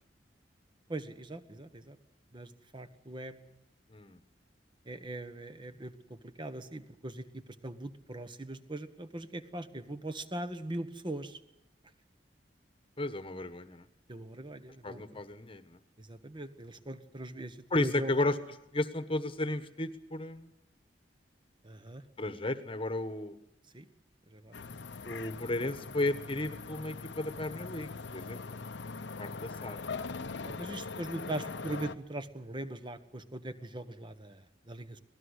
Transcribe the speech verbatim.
Pois, exato, exato, exato. Mas de facto é, Hum. é, é, é, é muito complicado assim, porque as equipas estão muito próximas, depois, depois o que é que faz? Que vão para os estádios mil pessoas. Pois é uma vergonha, não é? É uma vergonha. Mas quase não fazem dinheiro, não é? Exatamente. Eles quando transmitem. Por isso é que agora os, os portugueses estão todos a ser investidos por uh, uh-huh. estrangeiros, não é? Agora o. Sim, mas agora. O Moreirense foi adquirido por uma equipa da Premier League, por exemplo. Parte da sala. Mas isto depois não traz, futuramente não traz problemas lá depois quando é que os jogos lá da, da Liga